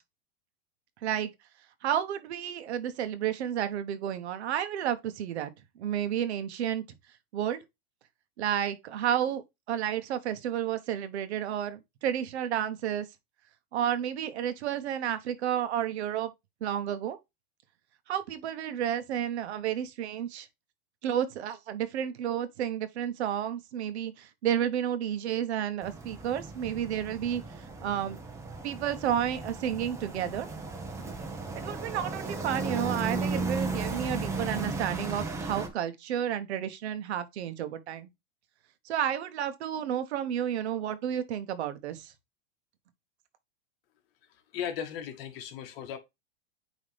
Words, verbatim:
Like, how would be uh, the celebrations that will be going on? I will love to see that. Maybe in ancient world, like how a lights of festival was celebrated, or traditional dances, or maybe rituals in Africa or Europe long ago. How people will dress in uh, very strange clothes, uh, different clothes, sing different songs. Maybe there will be no D Js and uh, speakers. Maybe there will be um, people sawing, uh, singing together. It would be not only fun, you know, I think it will give me a deeper understanding of how culture and tradition have changed over time. So I would love to know from you, you know, what do you think about this? Yeah, definitely. Thank you so much for the